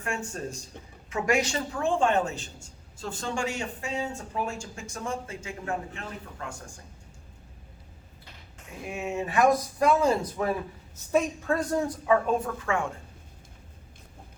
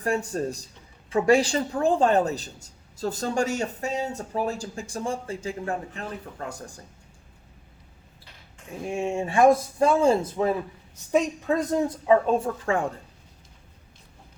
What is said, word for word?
offenses, probation, parole violations. So if somebody offends, a parole agent picks them up, they take them down to county for processing. And house felons, when state prisons are overcrowded.